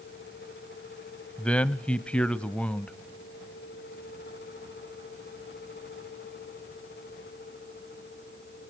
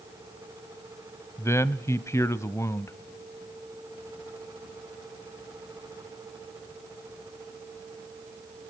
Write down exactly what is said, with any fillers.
Then he peered of the wound.